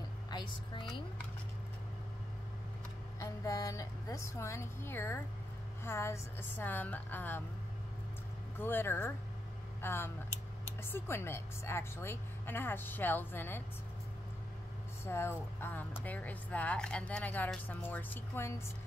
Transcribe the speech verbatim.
ice cream. And then this one here has some um, glitter, um, a sequin mix actually, and it has shells in it. So um, there is that. And then I got her some more sequins